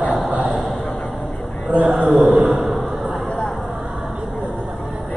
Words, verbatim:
ไปเริ่มดู